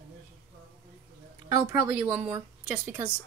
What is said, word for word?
I'll probably do one more, just because